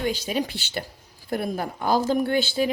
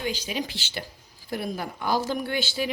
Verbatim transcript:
Güveçlerim pişti. Fırından aldım güveçlerimi.